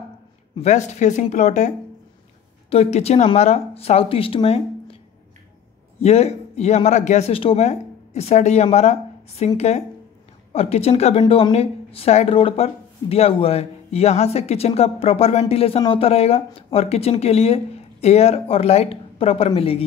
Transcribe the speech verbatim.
Waste facing plot है, तो kitchen हमारा साउथ ईस्ट में है। ये ये हमारा गैस स्टोव है, इस साइड ये हमारा सिंक है और किचन का विंडो हमने साइड रोड पर दिया हुआ है। यहाँ से किचन का प्रॉपर वेंटिलेशन होता रहेगा और किचन के लिए एयर और लाइट प्रॉपर मिलेगी।